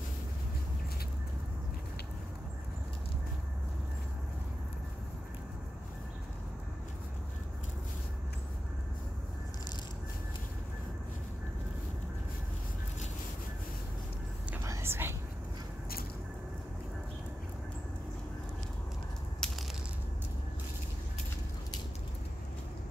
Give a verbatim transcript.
This way.